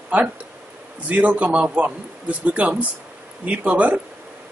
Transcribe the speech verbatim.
at zero comma one, this becomes e power